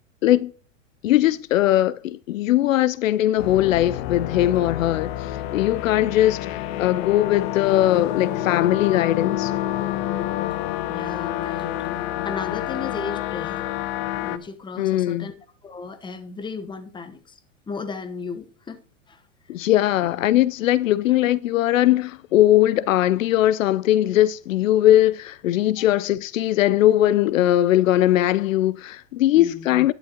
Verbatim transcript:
Like, you just uh, you are spending the whole life with him or her. You can't just uh, go with the like family guidance. Yeah. Another thing is age pressure. Once you cross a certain Hmm. number, everyone panics more than you. Yeah, and it's like looking like you are an old auntie or something. Just you will reach your sixties and no one uh, will gonna marry you. These kind